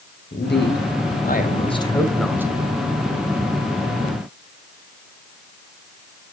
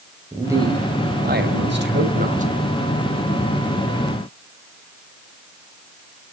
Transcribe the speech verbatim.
Indeed, I at least hope not.